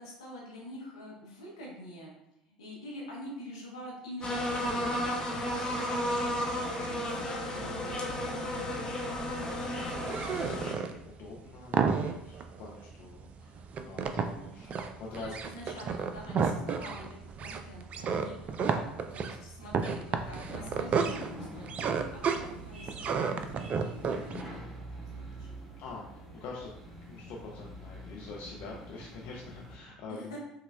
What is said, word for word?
стало для них, э, выгоднее, и или они переживают именно удобно в плане, что а, даже квадратик. изначально, когда они создавали этот контент, то есть смотрели на на свои условия, как они создавали А, мне кажется, ну, стопроцентно из-за себя. То есть, конечно, а,